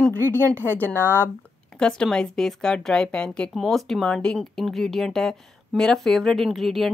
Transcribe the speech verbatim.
Ingredient है जनाब customise base का dry pancake. Most demanding ingredient है, मेरा फेवरेट इंग्रेडिएंट